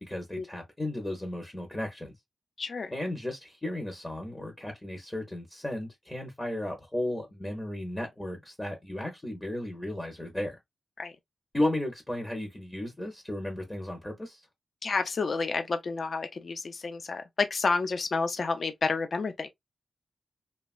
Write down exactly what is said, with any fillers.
because they Mhm. tap into those emotional connections. Sure. And just hearing a song or catching a certain scent can fire up whole memory networks that you actually barely realize are there. Right. You want me to explain how you could use this to remember things on purpose? Yeah, absolutely. I'd love to know how I could use these things, uh, like songs or smells, to help me better remember things.